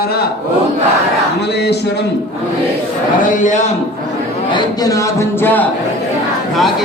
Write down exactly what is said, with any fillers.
అమలేశ్వరం వరల్యాం వైద్యనాథం చ